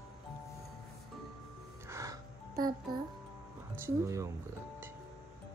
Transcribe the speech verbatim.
爸爸。 아침에 온 것 같아.